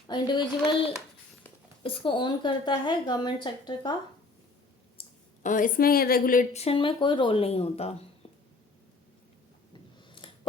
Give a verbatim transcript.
Individual इसको own करता है गवर्नमेंट सेक्टर का, इसमें रेगुलेशन में कोई रोल नहीं होता।